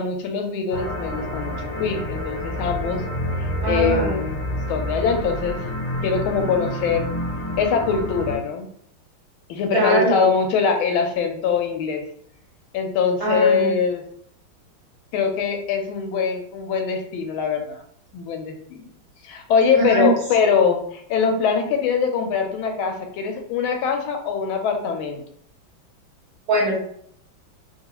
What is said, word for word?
mucho los Beatles, me gusta mucho Queen, entonces ambos eh, son de allá, entonces quiero como conocer esa cultura, ¿no? Y siempre claro. me ha gustado mucho la, el acento inglés, entonces ah. creo que es un buen, un buen destino, la verdad, un buen destino. Oye, pero, pero en los planes que tienes de comprarte una casa, ¿quieres una casa o un apartamento? Bueno,